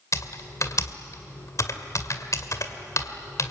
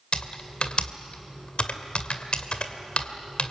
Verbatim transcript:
(no speech)